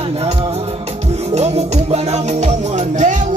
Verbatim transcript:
Omukumba na muwa mwana